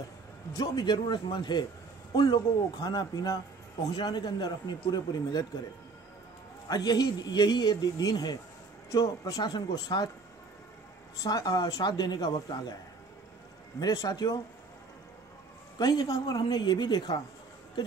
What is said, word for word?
जो भी ज़रूरतमंद है उन लोगों को खाना पीना पहुंचाने के अंदर अपनी पूरे पूरी मदद करे। आज यही यही ये दिन है जो प्रशासन को साथ सा, साथ देने का वक्त आ गया है। मेरे साथियों, कई जगह पर हमने ये भी देखा कि